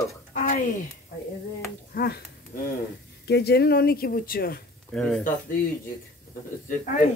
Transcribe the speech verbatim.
Ay. Ay evet. Ha. Hmm. Gecenin on iki buçuğu. Evet. Biz tatlı yiyecek. Ay.